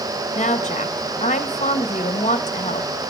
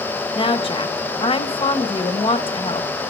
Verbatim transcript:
Now, Jack, I'm fond of you and want to help.